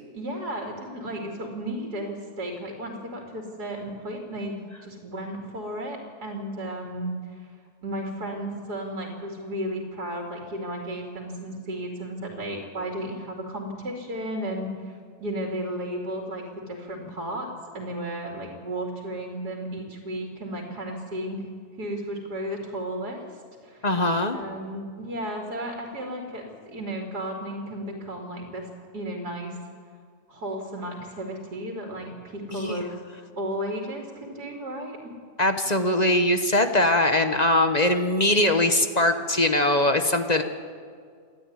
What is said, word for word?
Yeah, it didn't, like, sort of need a steak, like, once they got to a certain point, they just went for it, and, um, my friend's son, like, was really proud, like, you know, I gave them some seeds and said, like, "Why don't you have a competition?" And, you know, they labeled, like, the different parts, and they were, like, watering them each week and, like, kind of seeing whose would grow the tallest. Uh-huh. Um, yeah, so I I feel like it's, you know, gardening can become, like, this, you know, nice wholesome activity that, like, people Yeah. of all ages can do, right? Absolutely, you said that, and, um, it immediately sparked, you know, something